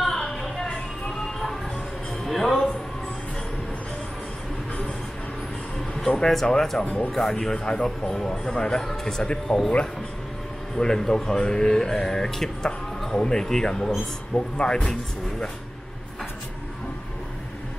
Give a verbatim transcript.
倒啤酒咧就唔好介意佢太多泡喎，因為咧其實啲泡咧會令到佢誒、呃、keep 得好味啲嘅，冇咁冇拉邊苦嘅。